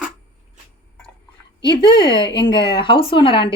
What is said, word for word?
இது எங்கள் house owner aunty